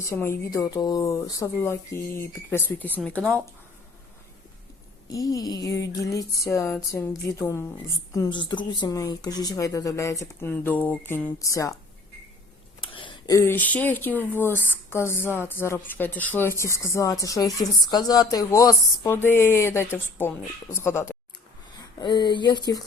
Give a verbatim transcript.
Якщо мої відео, то ставте лайк і підписуйтесь на мій канал. І діліться цим відео з, з друзями і кажіть, хай додивляються до кінця. Ще я хотів сказати, зараз почекайте, що я хотів сказати, що я хотів сказати, господи, дайте вспомнити, згадати. Я хотів